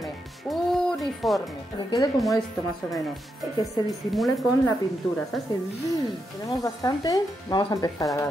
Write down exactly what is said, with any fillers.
uniforme, que quede como esto más o menos, que se disimule con la pintura, ¿sabes? Tenemos bastante, vamos a empezar a dar.